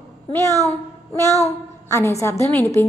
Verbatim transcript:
మ్యావ్ మ్యావ్ అనే శబ్దం వినిపించింది.